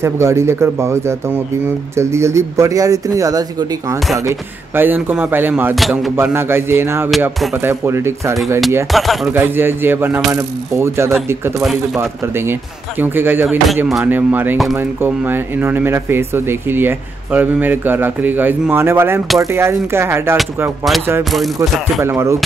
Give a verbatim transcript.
अब गाड़ी लेकर भाग जाता हूँ अभी मैं जल्दी जल्दी। बट यार इतनी ज़्यादा सिक्योरिटी कहाँ से आ गई गाइज, इनको मैं पहले मार देता हूँ वरना गाइज ये ना अभी आपको पता है पॉलिटिक्स सारी करी है और गाइज ये वरना मैंने बहुत ज़्यादा दिक्कत वाली तो बात कर देंगे क्योंकि गाइज अभी ना ये मारने मारेंगे मैं इनको। मैं इन्होंने मेरा फेस तो देख ही लिया है और अभी मेरे घर आखिरी गाइज मारने वाले हैं। बट यार इनका हेड आ चुका है भाई साहब, इनको सबसे पहले मारो।